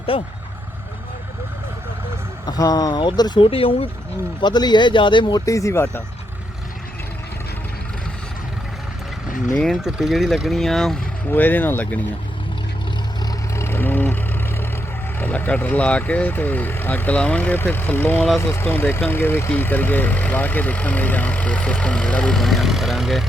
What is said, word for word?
ਹਾਂ ਉਧਰ ਛੋਟੀ ਉਹ ਵੀ ਪਤਲੀ ਹੈ, ਜਿਆਦਾ ਮੋਟੀ ਸੀ ਵੱਟ। ਮੇਨ ਝੁੱਟੀ ਜਿਹੜੀ ਲੱਗਣੀ ਆ ਉਹ ਇਹਦੇ ਨਾਲ ਲੱਗਣੀ ਆ। ਇਹਨੂੰ ਪਹਿਲਾਂ ਕਟਰ ਲਾ ਕੇ ਤੇ ਅੱਗ ਲਾਵਾਂਗੇ, ਫਿਰ ਥੱਲੋਂ ਵਾਲਾ ਸਿਸਟਮ ਦੇਖਾਂਗੇ ਵੀ ਕੀ ਕਰੀਏ, ਲਾ ਕੇ ਦੇਖਾਂਗੇ ਜਾਂ ਸਿਸਟਮ ਜਿਹੜਾ ਵੀ ਬਣਿਆ ਕਰਾਂਗੇ।